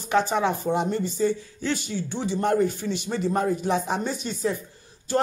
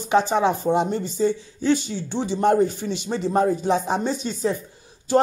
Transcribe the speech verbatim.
scatter am for her. Maybe say if she do the marriage finish, make the marriage last, and make she self